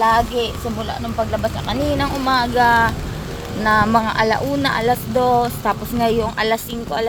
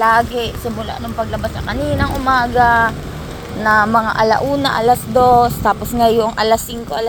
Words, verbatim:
Lagi, simula nung paglabas na kaninang umaga, na mga alauna, alas dos, tapos ngayong alas singko, alas